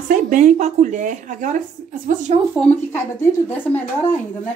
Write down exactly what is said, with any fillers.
Passei bem com a colher. Agora, se você tiver uma forma que caiba dentro dessa, melhor ainda, né?